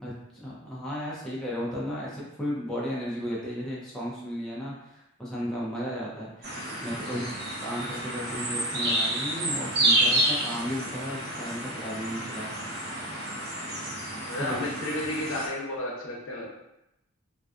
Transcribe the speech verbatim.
अच्छा, हाँ यार सही कह रहे हो, मतलब ना ऐसे फुल बॉडी एनर्जी हो जाती है, जैसे एक सॉन्ग सुन लिया ना पसंद का, मजा आ जाता है। मैं तो कोई काम करते करते हेडफोन लगा ली और सुनता रहता, काम भी होता है और टाइम का पता भी नहीं चला। मुझे तो अमित त्रिवेदी के गाने भी बहुत अच्छे लगते हैं।